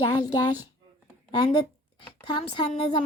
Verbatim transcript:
Gel gel. Ben de tam sen ne zaman